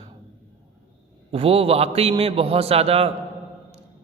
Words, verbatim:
वो वाकई में बहुत ज़्यादा